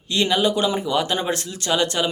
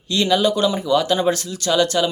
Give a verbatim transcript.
ఈ నెలలో కూడా మనకి వాతావరణ పరిస్థితులు చాలా చాలా